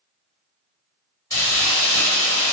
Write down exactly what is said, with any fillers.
(no speech)